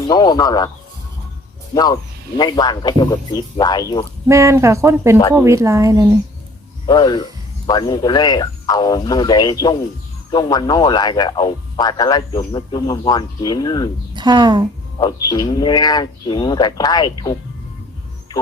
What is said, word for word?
โน่นอนล่ะนอกในบ้านเขาจะกระติดหลายอยู่แม่นค่ะคนเป็นโควิดหลายเลยนี่เออวันนี้ก็เลยเอามือใดช่วงช่วงมันโน่หลายก็เอาปลาทะเลจุ่มมาจุ่มมันพรชิ้นค่ะเอาชิ้นเนี้ยชิ้นกระชายทุก